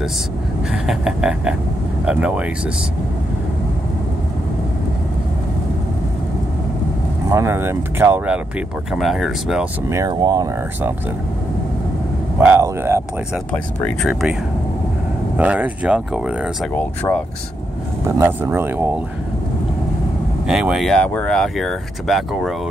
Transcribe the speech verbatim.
This an oasis. One of them Colorado people are coming out here to smell some marijuana or something. Wow, look at that place. That place is pretty trippy. Well, there is junk over there. It's like old trucks, but nothing really old. Anyway, yeah, we're out here, Tobacco Road.